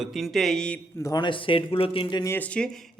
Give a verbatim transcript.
তিনটে এই ধরনের সেটগুলো তিনটে নিয়ে এসেছি।